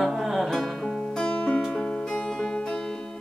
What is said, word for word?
(no speech)